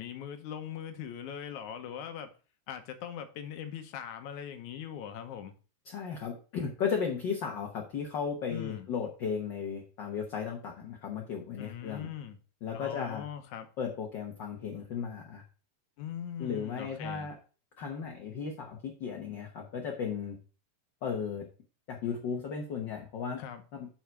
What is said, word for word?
มีมือลงมือถือเลยเหรอหรือว่าแบบอาจจะต้องแบบเป็น เอ็ม พี ทรี อะไรอย่างงี้อยู่อะครับผมใช่ครับ ก็จะเป็นพี่สาวครับที่เข้าไปอืมโหลดเพลงในตามเว็บไซต์ต่างๆนะครับมาเก็บไว้อืในเครื่องมแล้วอ๋อก็จะครับเปิดโปรแกรมฟังเพลงขึ้นมาอืหรือไม่มโอเคถ้าครั้งไหนพี่สาวขี้เกียจอย่างเงี้ยครับก็จะเป็นเปิดจากยูทูบเสียเป็นส่วนใหญ่เพราะว่าครับ